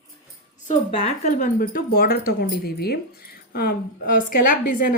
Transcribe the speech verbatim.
so ಬ್ಯಾಕಲ್ಲಿ ಬಂದುಬಿಟ್ಟು border ತೊಗೊಂಡಿದ್ದೀವಿ, ಸ್ಕೆಲಾಪ್ design